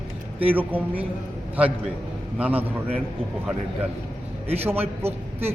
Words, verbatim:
তো এরকমই থাকবে নানা ধরনের উপহারের ডালি। এই সময় প্রত্যেক